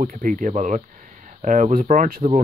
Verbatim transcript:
Wikipedia, by the way, uh, was a branch of the Royal